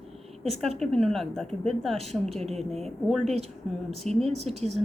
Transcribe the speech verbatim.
ਇਸ ਕਰਕੇ ਮੈਨੂੰ ਲੱਗਦਾ ਕਿ ਬਿਰਧ ਆਸ਼ਰਮ ਜਿਹੜੇ ਨੇ old age home senior citizen